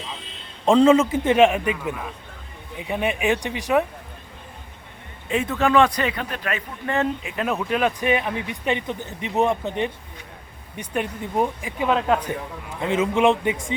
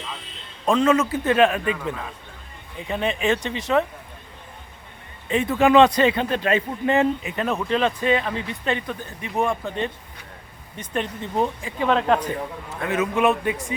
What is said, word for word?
অন্য লোক কিন্তু এটা দেখবে না। এখানে এই হচ্ছে বিষয়। এই দোকানও আছে, এখান থেকে ড্রাই ফ্রুট নেন, এখানে হোটেল আছে, আমি বিস্তারিত দিব আপনাদের, বিস্তারিত দিব একেবারে কাছে। আমি রুমগুলোও দেখছি।